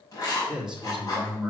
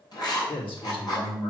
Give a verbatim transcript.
Yes, what's your grandma